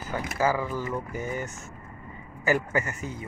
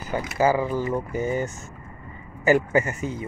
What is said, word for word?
sacar lo que es el pececillo.